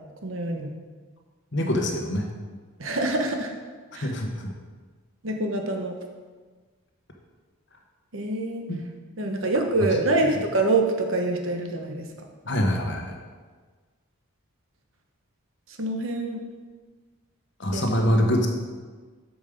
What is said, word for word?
この世に。猫ですけどね。猫型の。えー、でもなんかよくナイフとかロープとか言う人いるじゃないですか。はいはいはいはい。その辺。あ、サバイバルグッズ。